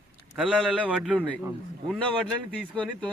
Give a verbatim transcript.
కళ్ళాలలో వడ్లు ఉన్నాయి, ఉన్న వడ్లని తీసుకొని